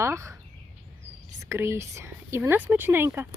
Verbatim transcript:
скрізь. І вона смачненька.